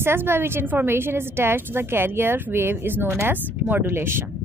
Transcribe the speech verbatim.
process by which information is attached to the carrier wave is known as modulation.